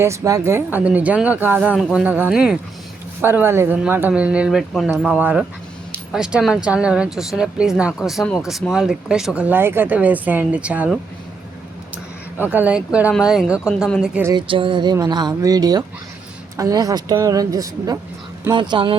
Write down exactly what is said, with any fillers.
Days బ్యాకే అది నిజంగా కాదా అనుకున్నా కానీ పర్వాలేదు అనమాట, మీరు నిలబెట్టుకున్నారు మా వారు. ఫస్ట్ టైం మన ఛానల్ ఎవరైనా చూస్తుంటే ప్లీజ్ నా కోసం ఒక స్మాల్ రిక్వెస్ట్, ఒక లైక్ అయితే వేసేయండి చాలు. ఒక లైక్ వేయడం వల్ల ఇంకా కొంతమందికి రీచ్ అవుతుంది మన వీడియో. అలానే ఫస్ట్ టైం ఎవరైనా చూస్తుంటే మన ఛానల్